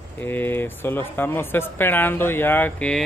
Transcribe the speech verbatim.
Eh, solo estamos esperando ya que